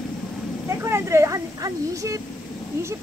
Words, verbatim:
세컨핸드를 한, 한 이십, 이십